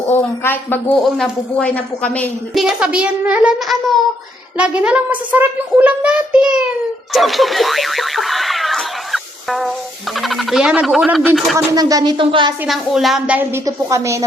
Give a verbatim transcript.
Buong, kahit bagoong nabubuhay na po kami. Hindi nga sabihin, hala na ano, lagi na lang masasarap yung ulam natin. Kaya nag-uulam din po kami ng ganitong klase ng ulam dahil dito po kami